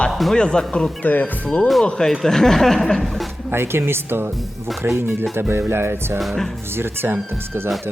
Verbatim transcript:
Ну я закрутив, слухайте. А яке місто в Україні для тебе є взірцем, так сказати?